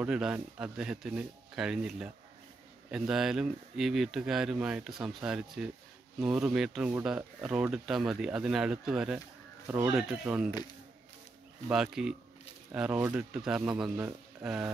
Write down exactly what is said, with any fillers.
ഇടാൻ അദ്ദേഹത്തിന് കഴിഞ്ഞില്ല. എന്തായാലും ഈ വീട്ടുകാരുമായിട്ട് സംസാരിച്ച് നൂറ് മീറ്ററും കൂടെ റോഡിട്ടാൽ മതി, അതിനടുത്ത് വരെ റോഡ് ഇട്ടിട്ടുണ്ട്, ബാക്കി റോഡ് ഇട്ട് തരണമെന്ന്